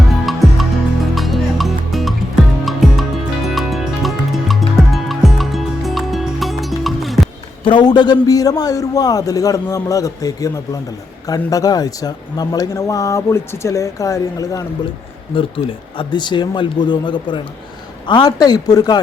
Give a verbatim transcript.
പ്രൗഢഗംഭീരമായൊരു വാതിൽ കടന്ന് നമ്മൾ അകത്തേക്ക് ചെന്നപ്പോഴുണ്ടല്ലോ കണ്ട കാഴ്ച നമ്മളിങ്ങനെ വാ പൊളിച്ച് ചില കാര്യങ്ങൾ കാണുമ്പോൾ നിർത്തൂലേ, അതിശയം അത്ഭുതം എന്നൊക്കെ പറയണം. ആ ടൈപ്പ് ഒരു കാഴ്ച